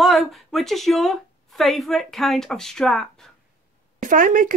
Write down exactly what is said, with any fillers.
Oh, which is your favourite kind of strap? If I make a